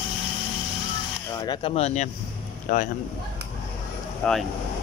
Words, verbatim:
Rồi rất cảm ơn em. Rồi rồi